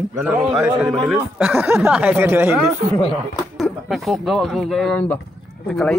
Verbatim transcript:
Gano'n mo, ayos ka di mahilis? Ayos ka di mahilis? Pekok gawa ko gano'n ba? Kalay.